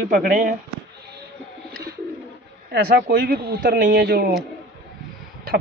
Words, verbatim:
पकड़े हैं। ऐसा कोई भी कबूतर नहीं है जो